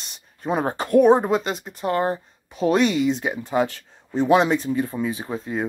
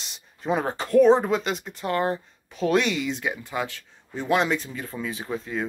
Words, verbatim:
If you want to record with this guitar, please get in touch. We want to make some beautiful music with you.